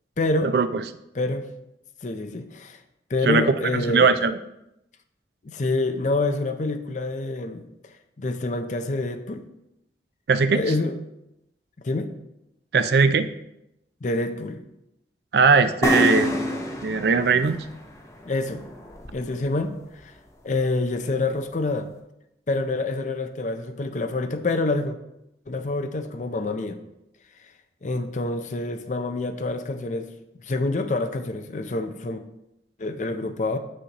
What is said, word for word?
Pero, Pero pues, pero, sí, sí, sí. suena Pero, como una canción de eh, bachata. sí, no, es una película de, de este man que hace Deadpool. ¿Qué hace qué? Es, dime, ¿Qué hace de qué? de Deadpool. Ah, este, eh, Ryan Reynolds. Eso, es de ese man. Eh, y ese era Arroz con Nada. Pero no era, eso no era el tema, esa es su película favorita. Pero la segunda favorita es como Mamma Mía. Entonces, Mamma Mía, todas las canciones, según yo, todas las canciones eh, son, son de- del grupo A.